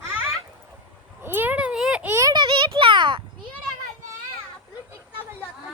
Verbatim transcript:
ఈడ ఈడ